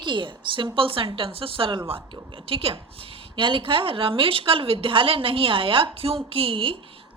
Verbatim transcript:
है, simple sentence है, सरल वाक्य हो गया। ठीक है, यहाँ लिखा है रमेश कल विद्यालय नहीं आया क्योंकि